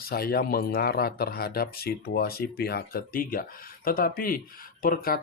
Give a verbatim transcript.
saya mengarah terhadap situasi pihak ketiga. Tetapi perkataan